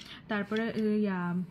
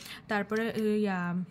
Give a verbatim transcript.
তারপরে ইয়া